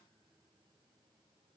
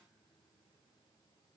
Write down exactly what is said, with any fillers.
(no speech)